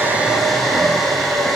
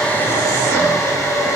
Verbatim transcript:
(no speech)